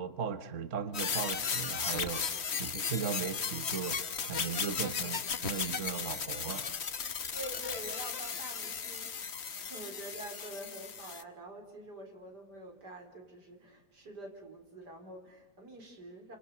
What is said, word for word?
报纸、当地的报纸，还有这些社交媒体，就感觉就变成了一个网红了。对对，要当大明星，我觉得这样做的很好呀。然后其实我什么都没有干，就只是吃的竹子，然后觅食。